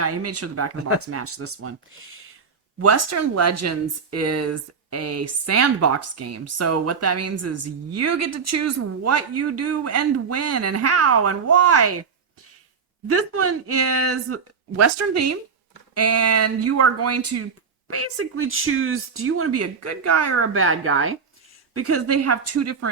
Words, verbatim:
he made sure the back of the box matched this one. Western Legends is a sandbox game. So what that means is you get to choose what you do and when and how and why. This one is Western theme, and you are going to basically choose, do you want to be a good guy or a bad guy? Because they have two different